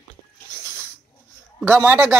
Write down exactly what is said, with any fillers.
గా మాట